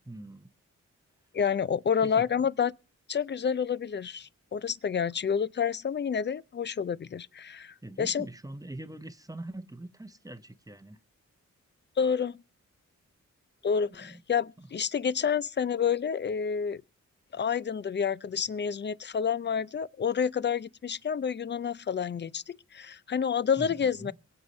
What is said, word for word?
Hımm. Yani o Peki. oralar ama Datça güzel olabilir. Orası da gerçi yolu ters ama yine de hoş olabilir. E, Ya de şimdi tabii şu anda Ege bölgesi sana her türlü ters gelecek yani. doğru, doğru. Ya işte geçen sene böyle e, Aydın'da bir arkadaşın mezuniyeti falan vardı. Oraya kadar gitmişken böyle Yunan'a falan geçtik. Hani o adaları gezmek Hmm.